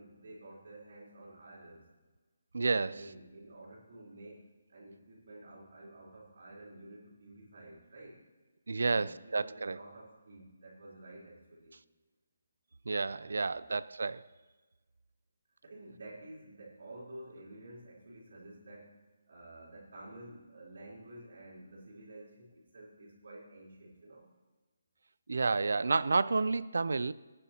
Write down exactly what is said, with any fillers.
they got their hands on irons. I Yes. mean, in order to make an equipment out, out of iron, you need to purify it, right? Yes, So it that's takes a correct. lot of heat. That was right, actually. Yeah, yeah, that's right. I think that is that all those evidence actually suggest that uh, the Tamil uh, language and the civilization itself is quite ancient, you know. Yeah, yeah. Not not only Tamil.